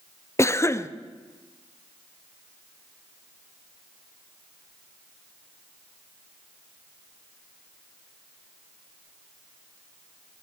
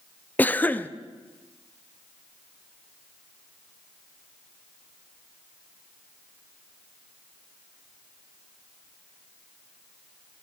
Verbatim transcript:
(no speech)